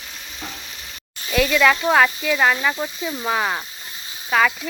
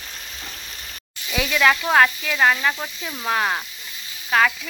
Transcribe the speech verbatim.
এই যে দেখো আজকে রান্না করছে মা কাঠে